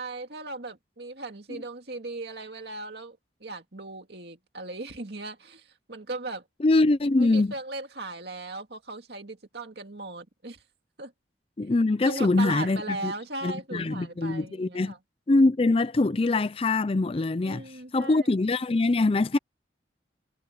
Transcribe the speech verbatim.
ถ้าเราแบบมีแผ่นซีดงซีดีอะไรไว้แล้วแล้วอยากดูอีกอะไรอย่างเงี้ยมันก็แบบอืไม่มีเคมรื่องเล่นขายแล้ว เพราะเขาใช้ดิจิตอลกันหมด มันก็สูญหาก็หมดตลายดไปไปแล้วใช่สูญหายไปจอย่างเงี้ยริงๆนะค่ะอืมเป็นวัตถุที่ไร้ค่าไปหมดเลยอืเนี่ยมเขาใช่พูดถึงเรื่องนี้เนี่ยเห็นไหม